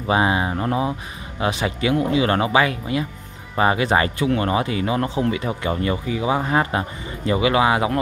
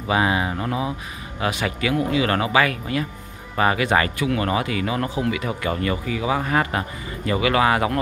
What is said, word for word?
và nó nó uh, sạch tiếng cũng như là nó bay nhé. Và cái giải chung của nó thì nó nó không bị theo kiểu nhiều khi các bác hát là nhiều cái loa gióng